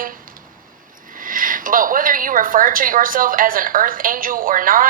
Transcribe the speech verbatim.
But whether you refer to yourself as an earth angel or not,